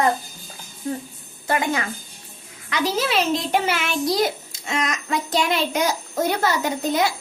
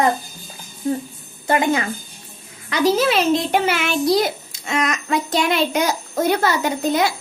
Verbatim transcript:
തുടങ്ങാം. അതിന് വേണ്ടിയിട്ട് മാഗി വയ്ക്കാനായിട്ട് ഒരു പാത്രത്തിൽ